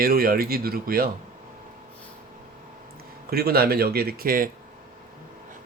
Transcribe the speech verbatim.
얘로 열기 누르고요. 그리고 나면 여기 이렇게